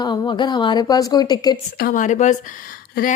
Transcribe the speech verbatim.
हम अगर हमारे पास कोई टिकट्स हमारे पास रह